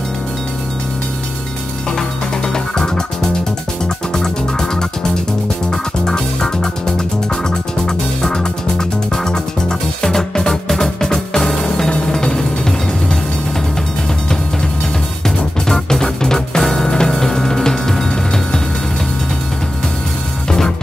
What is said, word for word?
(no speech)